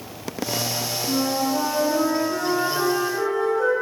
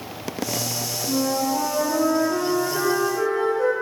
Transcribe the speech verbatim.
(no speech)